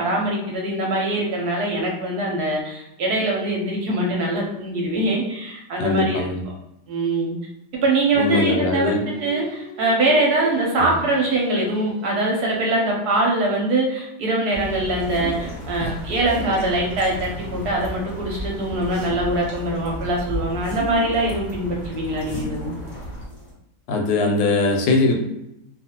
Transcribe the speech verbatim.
பராமரிக்கிறது இந்த மாதிரியே இருக்கிறனால எனக்கு வந்து அந்த இடையில வந்து எந்திரிக்க மாட்டேன். நல்லா தூங்கிருவேன். அந்த மாரி கண்டிப்பாங்க. இருக்கும். ம். இப்ப நீங்க வந்து இத உண்மைதாங்க அது. தவிர்த்துட்டு, அ வேற ஏதாவது இந்த சாப்பிடுற விஷயங்கள் எதுவும் அதாவது சில பேர்லாம் இந்த பால்ல வந்து இரவு நேரங்கள்ல அந்த அ ஏலக்காய் அத லைட்டா தட்டி போட்டு அத மட்டும் குடிச்சுட்டு தூங்குனோம்னா நல்லா உறக்கம் வரும் அப்படிலாம் சொல்லுவாங்க. அந்த மாரிலாம் எதுவும் பின்பற்றுவீங்களா நீங்க எதுவும்? அது அந்த செய்திகள்